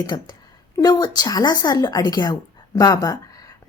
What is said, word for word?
నువ్వు చాలాసార్లు అడిగావు, బాబా